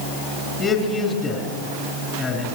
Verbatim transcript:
if he is dead at any